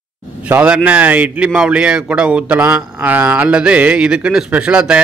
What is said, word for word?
சாதாரண இட்லி மாவுலேயே கூட ஊற்றலாம், அல்லது இதுக்குன்னு ஸ்பெஷலாக தயார்